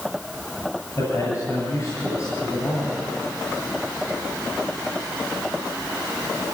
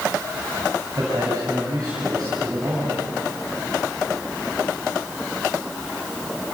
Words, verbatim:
But that is no use to us.